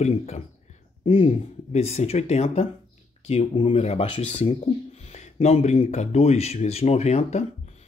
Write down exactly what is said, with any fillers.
trinca. um vezes cento e oitenta, que o número é abaixo de cinco. Não brinca dois vezes noventa.